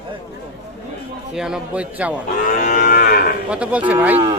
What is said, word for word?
ছিয়ানব্বই চাওয়া। কত বলছে ভাই?